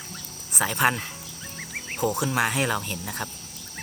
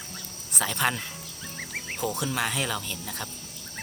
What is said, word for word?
สายพันธุ์โผล่ขึ้นมาให้เราเห็นนะครับ